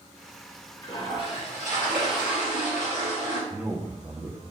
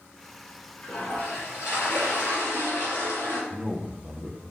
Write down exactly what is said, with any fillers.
No,